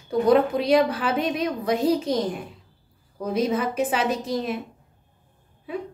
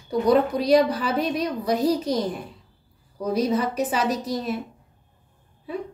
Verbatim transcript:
तो गोरखपुरिया भाभी भी वही की हैं, वो भी भाग के शादी की हैं।